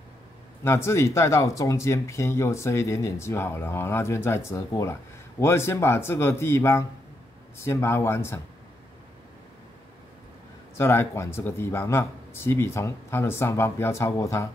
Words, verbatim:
那这里带到中间偏右这一点点就好了哈，那这边再折过来。我会先把这个地方先把它完成，再来管这个地方。那起笔从它的上方不要超过它。